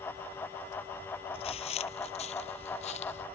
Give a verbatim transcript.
(no speech)